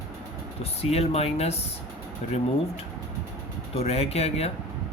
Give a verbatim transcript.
तो Cl minus removed, तो रह क्या गया